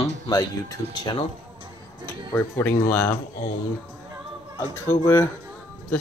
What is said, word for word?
My YouTube channel. We're reporting live on October